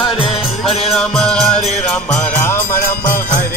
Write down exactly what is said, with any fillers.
Hare Hare Rama Hare Rama Rama Rama Hare